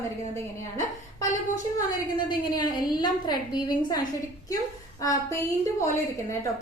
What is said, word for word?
വന്നിരിക്കുന്നത് ഇങ്ങനെയാണ്. പല്ലു പോർഷൻ വന്നിരിക്കുന്നത് ഇങ്ങനെയാണ്. എല്ലാം ത്രെഡ് വീവിങ്സ് ആണ്, ശരിക്കും പെയിന്റ് പോലെ ഇരിക്കുന്നത് കേട്ടോ.